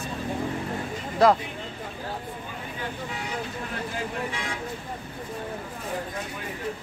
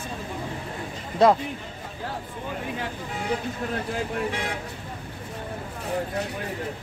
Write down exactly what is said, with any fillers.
Да.